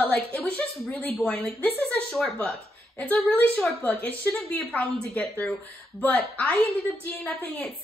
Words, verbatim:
Like, it was just really boring. Like, this is a short book. It's a really short book. It shouldn't be a problem to get through, but I ended up D N F ing it